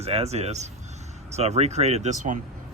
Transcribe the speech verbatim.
as is. So I've recreated this one